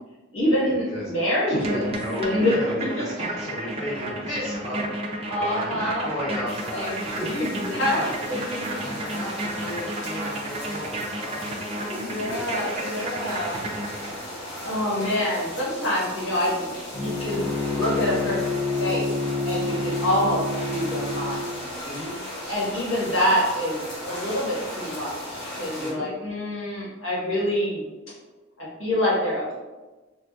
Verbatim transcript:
Even Just marriage teaching them rooms. from becoming especially making this up. I'm not Uh-huh. going outside. Exactly. Yeah, yeah. Oh man, sometimes, you know, I you can look at a person's face and you can almost read their mind. And even that is a little bit too much because you're like, mm, I really, I feel like they're